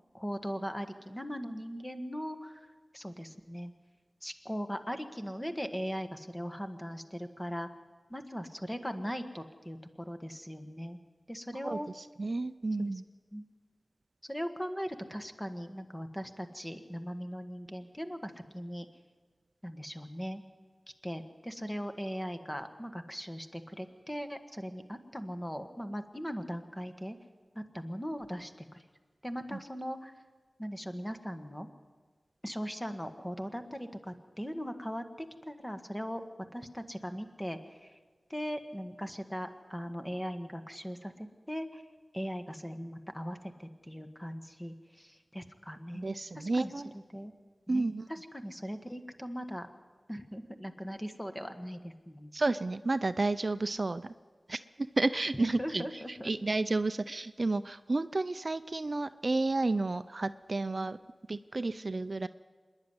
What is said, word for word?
行動がありき、生の人間の、そうですね、思考がありきの上で エーアイ がそれを判断してるから、まずはそれがないとっていうところですよね。で、それを、そうですね。うそうですん。よね。それを考えると確かになんか私たち生身の人間っていうのが先に、なんでしょうね、来て、で、それを エーアイ が、まあ、学習してくれて、それに合ったものを、まあ、まず今の段階で合ったものを出してくれる。で、またその、なんでしょう、皆さんの消費者の行動だったりとかっていうのが変わってきたら、それを私たちが見て、で、何かしら、あの、エーアイ に学習させて、エーアイ がそれにまた合わせてっていう感じですかね。です確かにそね。れで、ね、うんうん。確かにそれでいくとまだなくなりそうではないですもんね。そうですね。まだ大丈夫そうな。なんかい大丈夫そう。でも、本当に最近の エーアイ の発展はびっくりするぐらい